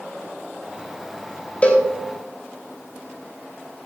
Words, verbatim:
(no speech)